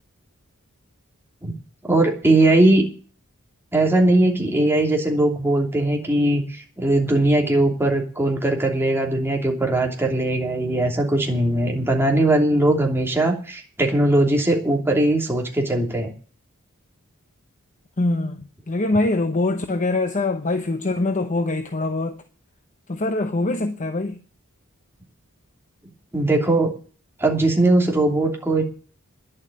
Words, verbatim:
और एआई, ऐसा नहीं है कि एआई जैसे लोग बोलते हैं कि अ, दुनिया के ऊपर कौन कर कर लेगा, दुनिया के ऊपर राज कर लेगा, ये ऐसा कुछ नहीं है। बनाने वाले लोग हमेशा टेक्नोलॉजी से ऊपर ही सोच के चलते हैं। हम्म लेकिन भाई रोबोट्स वगैरह ऐसा भाई फ्यूचर में तो हो गई थोड़ा बहुत, तो फिर हो भी सकता है भाई। देखो, अब जिसने उस रोबोट को